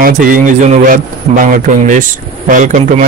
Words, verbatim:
থেকে ইংরেজি অনুবাদ Bangla to English. Welcome to my